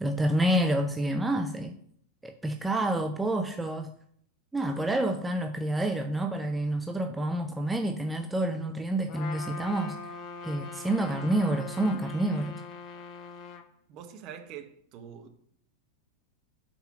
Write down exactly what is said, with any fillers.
los terneros y demás, eh, eh, pescado, pollos. Nada, por algo están los criaderos, ¿no? Para que nosotros podamos comer y tener todos los nutrientes que necesitamos, eh, siendo carnívoros, somos carnívoros. Vos sí sabés que tu,